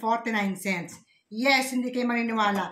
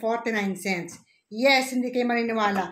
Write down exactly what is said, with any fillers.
forty-nine cents. Yes, hindi kayo maniniwala.